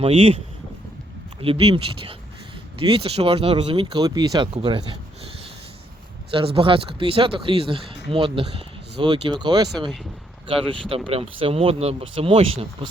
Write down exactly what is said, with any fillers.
Мої любімчики. Дивіться, що важливо розуміти, коли п'ятдесятку берете. Зараз багатько п'ятдесяток різних, модних, з великими колесами. Кажуть, що там прям все модно, все мощно.